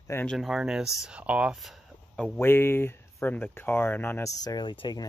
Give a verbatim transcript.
the engine harness off away from the car. I'm not necessarily taking it